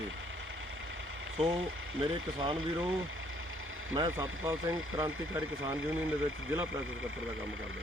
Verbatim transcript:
ਸੋ ਮੇਰੇ ਕਿਸਾਨ ਵੀਰੋ, मैं सतपाल सिंह क्रांतिकारी किसान यूनियन ਦੇ ਵਿੱਚ ਜ਼ਿਲ੍ਹਾ ਪ੍ਰੈਸ ਸਕੱਤਰ ਦਾ ਕੰਮ ਕਰਦਾ।